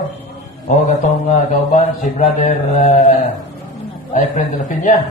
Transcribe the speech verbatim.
O katong uh, kauban si brother uh, Efren de la Piña.